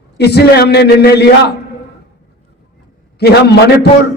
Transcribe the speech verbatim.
इसलिए हमने निर्णय लिया कि हम मणिपुर